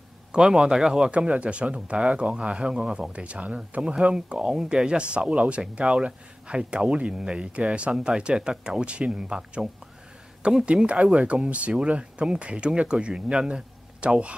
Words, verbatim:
各位網友大家好啊！今日就想同大家講下香港嘅房地產啦。咁香港嘅一手樓成交咧係九年嚟嘅新低，即係得九千五百宗。咁點解會係咁少咧？咁其中一個原因咧就